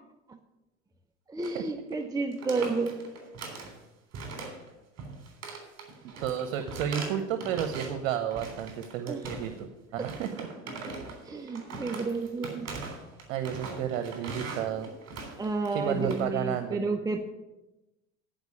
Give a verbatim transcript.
Che chistoso. Todo, soy, soy inculto, pero sí he jugado bastante este jueguito. Qué gracioso. Ay, es esperar el invitado. Que igual nos va Ay, ganando. pero qué